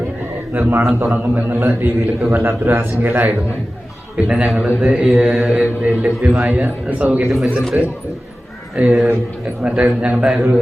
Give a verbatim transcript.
നിർമ്മാണം തുടങ്ങും എന്നുള്ള രീതിയിലൊക്കെ വല്ലാത്തൊരു ആശങ്കയിലായിരുന്നു. പിന്നെ ഞങ്ങളിത് ലഭ്യമായ സൗകര്യം വെച്ചിട്ട് മറ്റേ ഞങ്ങളുടെ ഒരു